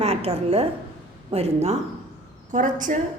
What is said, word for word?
മാറ്ററിൽ വരുന്ന കുറച്ച്